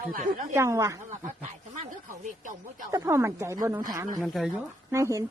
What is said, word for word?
จังวะแต่พอมั่นใจบ่หนูถามมันใจเยอะในเห็น